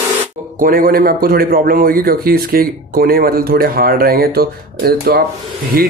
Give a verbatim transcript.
कोने कोने में आपको थोड़ी प्रॉब्लम होगी क्योंकि इसके कोने मतलब थोड़े हार्ड रहेंगे, तो तो आप हीट